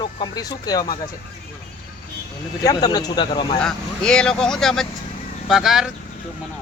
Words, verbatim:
Company શું કહેવા માંગે છે? કેમ તમને છૂટા કરવામાં આવ્યા? એ લોકો શું પગાર